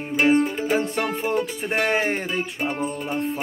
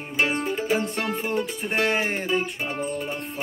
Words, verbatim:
And some folks today, they travel a